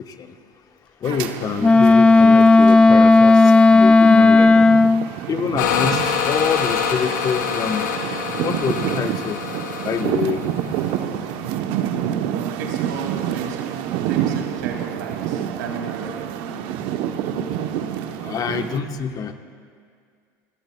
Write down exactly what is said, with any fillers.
When you can really connect with the characters, you'll be minded. Even amidst all the spiritual drama, what was behind it? Like the physical things, things in tech like Terminator. I don't think I